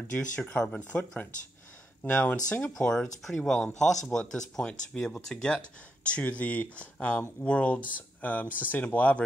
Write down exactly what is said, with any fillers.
reduce your carbon footprint. Now in Singapore, it's pretty well impossible at this point to be able to get to the um, world's um, sustainable average